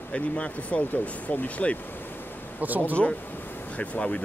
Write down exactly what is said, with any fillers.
En die maakte foto's van die sleep. Wat stond erop? Geen flauw idee.